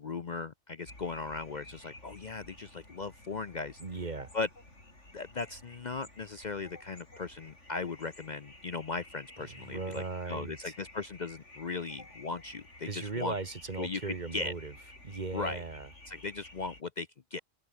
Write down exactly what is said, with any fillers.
rumor, I guess, going around where it's just like, "Oh, yeah, they just, like, love foreign guys." Yeah. But that that's not necessarily the kind of person I would recommend, you know, my friends personally. It'd be like, "Oh, it's like Right. this person doesn't really want you. They 'Cause you just want realize it's an what you ulterior could get." motive. Right. Yeah. It's like they just want what they can get.